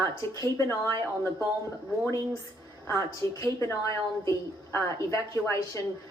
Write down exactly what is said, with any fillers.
uh, to keep an eye on the bomb warnings, uh, to keep an eye on the uh, evacuation